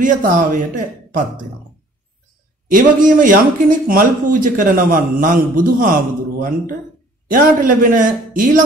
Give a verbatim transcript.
ප්‍රියතාවයට පත් වෙනවා. ඒ වගේම යම් කෙනෙක් මල් පූජා කරනවා නම් බුදුහාමුදුරුවන්ට එයාට ලැබෙන ඊළඟ